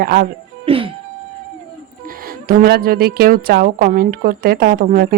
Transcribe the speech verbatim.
আর তোমরা যদি কেউ চাও কমেন্ট করতে তা তোমরা